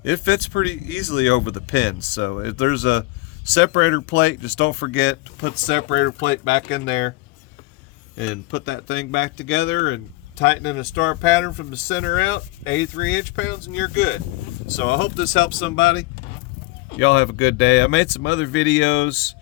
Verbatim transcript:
it fits pretty easily over the pins. So if there's a separator plate, just don't forget to put the separator plate back in there and put that thing back together and tighten in a star pattern from the center out, eighty-three inch pounds, and you're good. So I hope this helps somebody. Y'all have a good day. I made some other videos